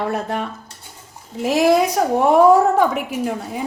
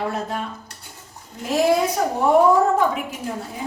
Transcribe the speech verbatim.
அவ்வளோதான். லேசாக ஓரமாக அப்படி கிண்டணும்.